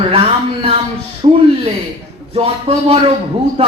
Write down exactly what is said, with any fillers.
রাম নাম শুনলে যত বড় ভূত